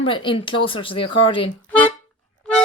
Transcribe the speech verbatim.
in closer to the accordion.